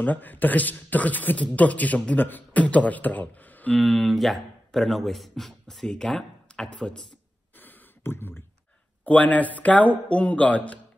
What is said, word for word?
¿no? Te hagués fotut d'hòsties amb una puta destral. Mm, ja, però no ho és. O sigui que et fots. Vull morir. Quan es cau un got